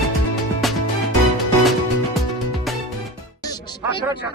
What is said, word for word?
Akıra